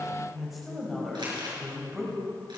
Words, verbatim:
And still another is with a group